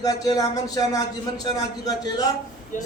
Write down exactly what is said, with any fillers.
Gacela, Manshana, Dimanshana, Gacela.